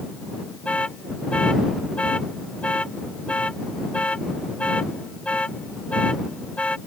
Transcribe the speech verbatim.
(no speech)